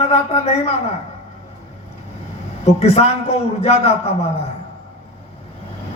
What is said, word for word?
दाता नहीं माना है, तो किसान को ऊर्जा दाता माना है।